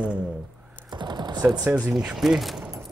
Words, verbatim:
setecentos e vinte p,